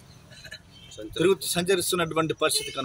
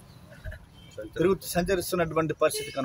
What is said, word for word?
తిరుగు సంచరిస్తున్నటువంటి పరిస్థితి.